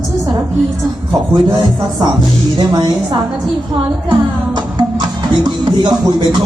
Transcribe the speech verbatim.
ชื่อสารพีจ้ะขอคุยด้วยสักสามนาทีได้ไหมสามนาทีพอหรือเปล่าจริงๆพี่ก็คุยเป็น